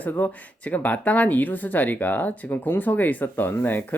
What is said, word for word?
에서도 지금 마땅한 이루수 자리가 지금 공석에 있었던 네, 그런